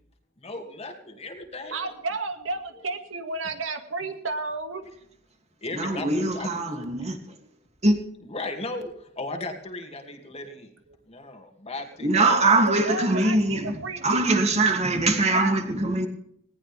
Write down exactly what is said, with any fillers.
No, nothing. Everything. I y'all never catch me when I got free throws. Every, no will call or nothing. Right, no. Oh, I got three. I need to let in. No. No, I'm with the comedian. I'm gonna get a shirt made that say I'm with the comedian.